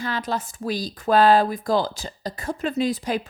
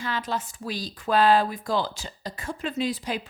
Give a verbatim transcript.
had last week where we've got a couple of newspaper